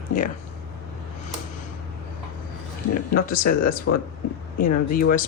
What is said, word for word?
Yeah. Not to say that that's what, you know, the U S